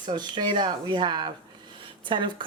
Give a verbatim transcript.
So straight out we have ten of